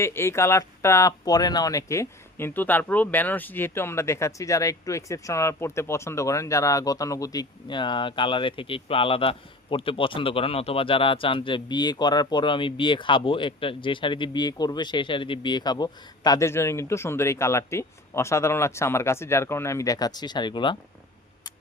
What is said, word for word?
এই কালারটা পরে না অনেকে, কিন্তু তারপরেও বেনারসি যেহেতু আমরা দেখাচ্ছি, যারা একটু এক্সেপশনাল পড়তে পছন্দ করেন, যারা গতানুগতিক কালারে থেকে একটু আলাদা পড়তে পছন্দ করেন, অথবা যারা চান যে বিয়ে করার পরেও আমি বিয়ে খাবো, একটা যে শাড়িতে বিয়ে করবে সেই শাড়িতে বিয়ে খাবো, তাদের জন্য কিন্তু সুন্দর এই কালারটি অসাধারণ লাগছে আমার কাছে, যার কারণে আমি দেখাচ্ছি শাড়িগুলো।